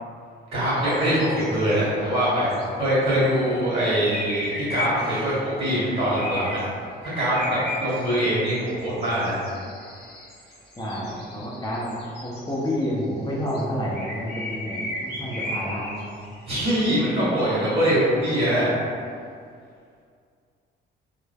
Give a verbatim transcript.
กราฟเนี่ยไม่ได้ดูฝีมือนะแต่ว่าแบบเคยเคยดูไอ้พี่กราฟเคยช่วยโคบี้ตอนหลังๆนะถ้ากราฟแบบลงมือเองนี่โหดมากนะใช่เพราะว่าการโคบี้ผมไม่ชอบเท่าไหร่มันเป็นยังไงค่อนข้างจะภาระที่มันก็โหดอย่างกับเบอร์โคบี้อะ